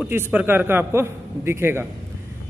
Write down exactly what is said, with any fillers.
कुछ इस प्रकार का आपको दिखेगा।